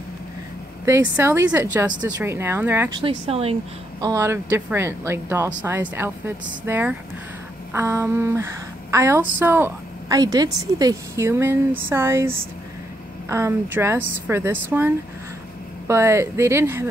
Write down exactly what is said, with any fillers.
They sell these at Justice right now, and they're actually selling a lot of different like doll-sized outfits there. Um, I also, I did see the human-sized um, dress for this one, but they didn't have